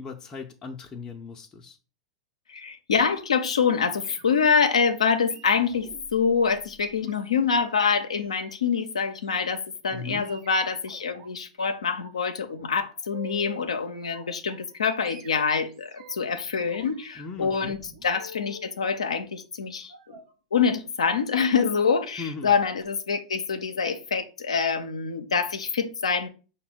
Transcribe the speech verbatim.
über Zeit antrainieren musstest? Ja, ich glaube schon. Also früher, äh, war das eigentlich so, als ich wirklich noch jünger war, in meinen Teenies, sage ich mal, dass es dann eher Mhm. so war, dass ich irgendwie Sport machen wollte, um abzunehmen oder um 'n bestimmtes Körperideal, äh, zu erfüllen. Hm, okay. Und das finde ich jetzt heute eigentlich ziemlich uninteressant so, sondern es ist wirklich so dieser Effekt, ähm, dass ich fit sein